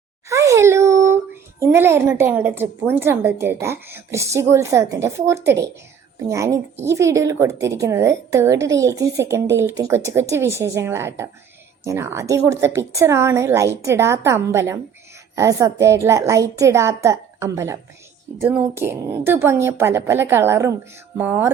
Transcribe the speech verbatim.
Hi hello. ഇന്നലെ ആയിരുന്നു കേട്ടോ ഞങ്ങളുടെ തൃപ്പൂണിത്തുറ അമ്പലത്തിലത്തെ വൃശ്ചികോത്സവത്തിൻ്റെ ഫോർത്ത് ഡേ. അപ്പം ഞാൻ ഈ വീഡിയോയിൽ കൊടുത്തിരിക്കുന്നത് തേർഡ് ഡേയിലത്തെയും സെക്കൻഡ് ഡേയിലത്തെയും കൊച്ചു കൊച്ചു വിശേഷങ്ങളാട്ടോ. ഞാൻ ആദ്യം കൊടുത്ത പിക്ചറാണ് ലൈറ്റ് ഇടാത്ത അമ്പലം, സത്യമായിട്ടുള്ള ലൈറ്റ് ഇടാത്ത അമ്പലം. ഇത് നോക്കി എന്ത് ഭംഗിയാണ്, പല പല കളറും മാറി